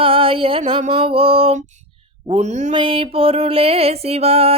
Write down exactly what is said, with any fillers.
நம ஓம். உண்மை பொருளே சிவாய